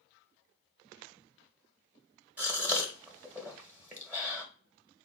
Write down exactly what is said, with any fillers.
(no speech)